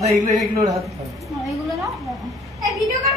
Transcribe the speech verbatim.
এগুলো এগুলো হাত এগুলো না ভিডিও